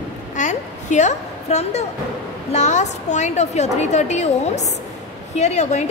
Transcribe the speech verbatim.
And here from the last point of your three hundred thirty ohms, here you are going to